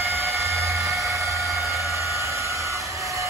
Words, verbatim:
(no speech)